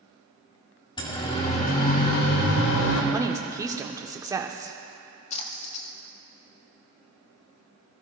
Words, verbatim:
Money is the keystone to success.